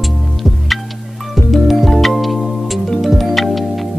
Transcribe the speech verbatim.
(no speech)